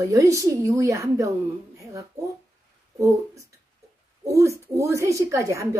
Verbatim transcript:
열 시 이후에 한 병 해갖고 그 오후, 오후 세 시까지 한 병